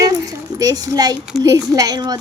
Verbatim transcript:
দেশলাই দেশলাইয়ের মধ্যে